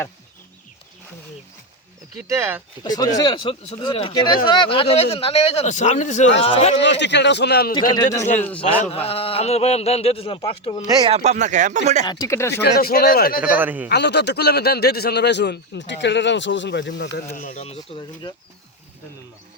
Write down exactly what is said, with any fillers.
কিটা সত্যি করে সত্যি করে কিটা সব আগে এসে নালে এসে সামনে দিছো টিকেটটা শুনে আমি আমরা ভাই দান দিয়ে দিলাম পাঁচ টাকা এই আপ না কে আপ মোড়ে টিকেটটা শুনে ভাই এটা কথা নেই আলো তো কুলে আমি দান দিয়ে দিলাম না ভাই শুন টিকেটটা দাম সলিউশন ভাই দিম না দান দিম না দাম যত দাম দিম না